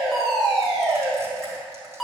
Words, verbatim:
(no speech)